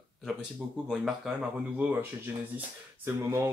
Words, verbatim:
j'apprécie beaucoup. Bon, il marque quand même un renouveau chez Genesis. C'est le moment